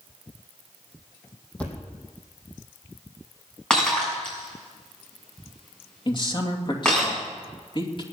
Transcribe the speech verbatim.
In summer, participate.